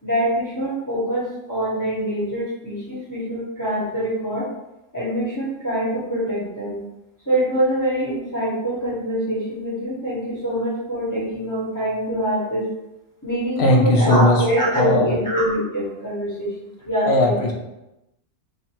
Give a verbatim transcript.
that we should focus on the endangered species, we should track the record, and we should try to protect them. So it was a very insightful conversation with you. Thank you so much for taking out time to have this Thank meaningful you so and much very for informative conversation. Yeah, I thank appreciate. you.